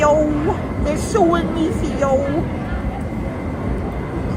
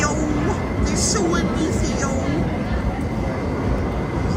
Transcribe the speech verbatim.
Yo, they're showing me for yo.